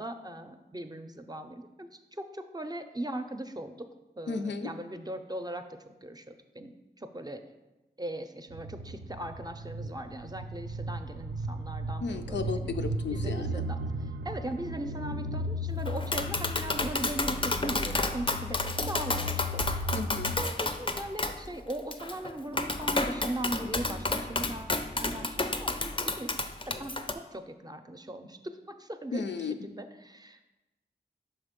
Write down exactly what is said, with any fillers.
eee, birbirimize bağlıydık. Ya, biz çok çok, böyle, iyi arkadaş olduk. Hı Iıı, hı. yani, böyle, bir dörtlü olarak da çok görüşüyorduk. Benim çok, böyle, eee, eski eşimle böyle çok çeşitli arkadaşlarımız vardı. Yani, özellikle liseden gelen insanlardan, Hımm, böyle, kalabalık bir gruptunuz biz de yani. liseden Evet, yani, biz de liseden birlikte olduğumuz için, böyle, o çevre hemen hemen, böyle, benim yakınım gibi. Yakın şekilde bağlanmıştık. Hı hı. Sonra eşim, böyle, şey, o o tamamen grubun tam başından beri, başta çevreden sonra biz hakikaten çok çok yakın arkadaş olmuştuk. Sardı bir Hımm. şekilde.